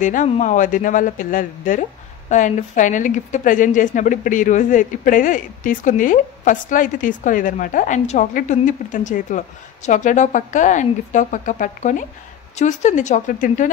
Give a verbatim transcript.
దిన మా వదిన వాళ్ళ పిల్లలు ఇద్దరు. అండ్ ఫైనల్లీ గిఫ్ట్ ప్రజెంట్ చేసినప్పుడు ఇప్పుడు ఈ రోజు ఇప్పుడైతే తీసుకుంది, ఫస్ట్లో అయితే తీసుకోలేదనమాట. అండ్ చాక్లెట్ ఉంది ఇప్పుడు తన చేతిలో, చాక్లెట్ ఒక పక్క అండ్ గిఫ్ట్ ఒక పక్క పట్టుకొని చూస్తుంది, చాక్లెట్ తింటూనే